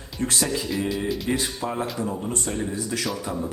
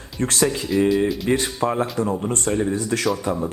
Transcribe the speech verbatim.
yüksek bir parlaklığın olduğunu söyleyebiliriz dış ortamda.